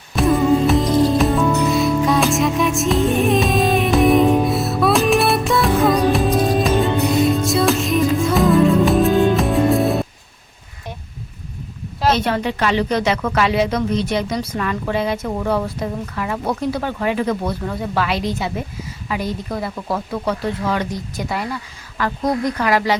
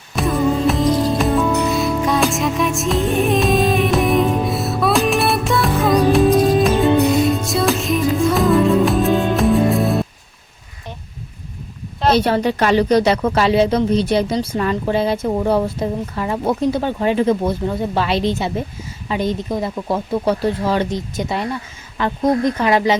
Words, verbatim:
কাছাকাছি এলে অন্য তখন চোখের ধরন। এই যে আমাদের কালুকেও দেখো, কালু একদম ভিজে একদম স্নান করে গেছে, ওরও অবস্থা একদম খারাপ। ও কিন্তু আবার ঘরে ঢুকে বসবে না, ও সে বাইরেই যাবে। আর এইদিকেও দেখো কত কত ঝড় দিচ্ছে, তাই না? আর খুবই খারাপ লাগে।